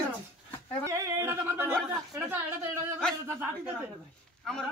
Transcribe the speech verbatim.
এটা তো মারবেন এটা এটা এটা এটা আমার